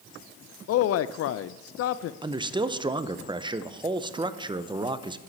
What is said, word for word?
Oh, I cried. Stop it. Under still stronger pressure, the whole structure of the rock is